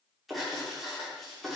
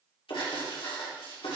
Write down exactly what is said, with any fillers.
(no speech)